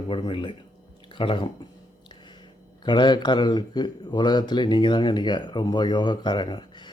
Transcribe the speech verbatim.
கொடுமையில்லை. கடகம். கடகக்காரர்களுக்கு உலகத்தில் நீங்கள் தாங்க இன்றைக்கி ரொம்ப யோகக்காரங்க.